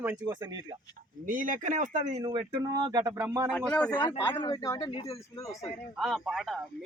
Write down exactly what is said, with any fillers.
మంచిగా వస్తుంది నీట్ గా నీ లెక్కనే వస్తుంది నువ్వు ఎట్టునో గట బ్రహ్మాండంగా పాటలు పెట్టినావు అంటే నీట్ గా తీసుకునేది వస్తుంది ఆ పాట